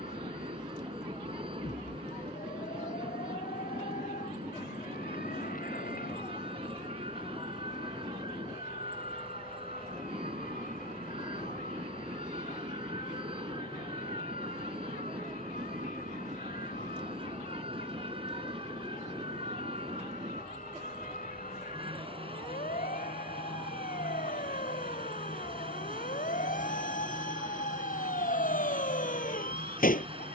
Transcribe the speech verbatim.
(no speech)